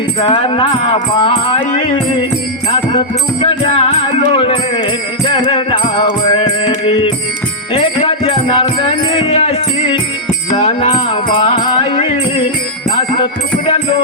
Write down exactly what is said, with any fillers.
जनाबाई दास तुकड्या डोळे चरणावरी एक जनार्दनी अशी जनाबाई दास तुकड्या